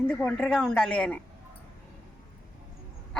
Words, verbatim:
ఎందుకు ఒంటరిగా ఉండాలి అని.